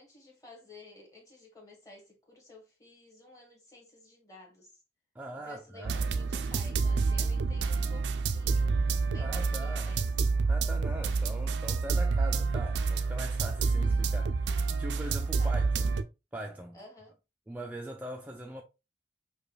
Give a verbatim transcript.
Antes de fazer antes de começar esse curso, eu fiz um ano de ciências de dados. Então eu Ah, estudei um tá. pouquinho de Python, assim, eu entendo um pouquinho, bem Ah, pouquinho, tá. mas Ah, tá, não. Então, então tu é da casa, tá? Então fica mais fácil assim de explicar. Tipo, por exemplo, o tá. Python. Python. Aham. Uma vez eu tava fazendo uma